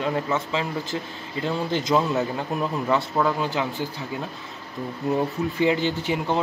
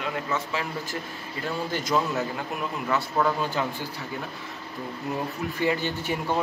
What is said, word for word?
মানে plus point হচ্ছে এটার মধ্যে জং লাগে না, কোনো রকম রাস্ট পড়ার কোনো চান্সেস থাকে না। তো পুরো ফুল ফেয়ার যেহেতু চেন কভার